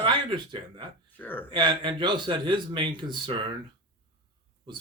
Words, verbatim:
I understand that. Sure. And, and Joe said his main concern